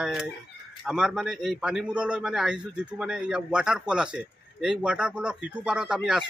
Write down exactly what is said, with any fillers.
আমাৰ মানে এই পানীমূৰলৈ মানে আহিছোঁ, যিটো মানে ইয়াৰ ৱাটাৰফল আছে, এই ৱাটাৰফলৰ সিটো পাৰত আমি আছোঁ।